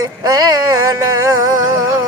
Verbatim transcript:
Hello.